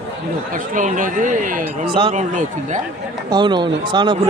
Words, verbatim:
ఫస్ట్లో ఉండేది రెండో రౌండ్లో వచ్చిందా? అవునవును, సానాపూర్